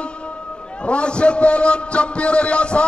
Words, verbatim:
Rashid champion रियासत